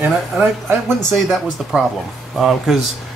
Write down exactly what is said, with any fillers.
And I, and I, I wouldn't say that was the problem, because uh,